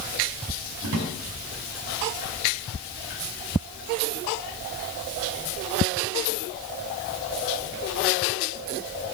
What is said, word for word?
(no speech)